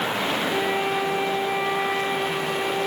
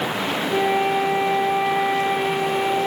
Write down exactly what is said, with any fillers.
(no speech)